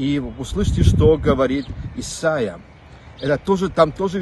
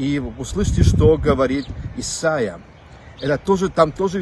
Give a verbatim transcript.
И услышьте, что говорит Исайя. Это тоже, там тоже